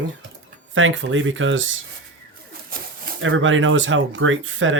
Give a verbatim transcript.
thankfully, because everybody knows how great FedEx